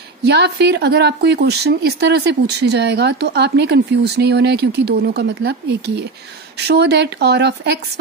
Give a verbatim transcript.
या फिर अगर आपको ये क्वेश्चन इस तरह से पूछा जाएगा तो आपने कंफ्यूज नहीं होना है, क्योंकि दोनों का मतलब एक ही है। Show that are of x